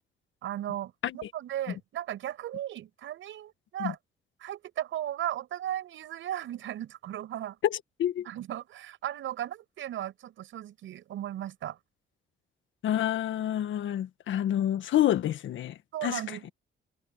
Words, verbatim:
あの、なはい。のうん。で、なんか逆に他人うん。が入ってた方がお互いに譲り合うみたいなところは、あの、あるのかなっていうのはちょっと正直思いました。ああ、あの、そうですね。そうなんです。確かに。